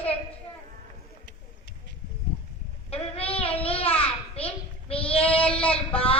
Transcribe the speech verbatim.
M B A L E apple, B A L L ball.